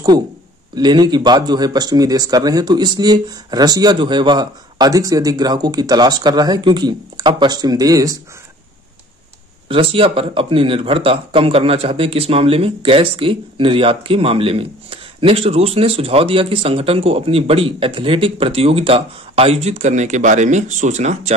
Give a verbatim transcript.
को लेने की बात जो है पश्चिमी देश कर रहे हैं। तो इसलिए रशिया जो है वह अधिक से अधिक ग्राहकों की तलाश कर रहा है, क्योंकि अब पश्चिम देश रशिया पर अपनी निर्भरता कम करना चाहते हैं। किस मामले में? गैस के निर्यात के मामले में। नेक्स्ट, रूस ने सुझाव दिया कि संगठन को अपनी बड़ी एथलेटिक प्रतियोगिता आयोजित करने के बारे में सोचना चाहिए।